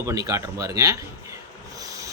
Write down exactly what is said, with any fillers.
பண்ணி காட்டுறேன் பாருங்க.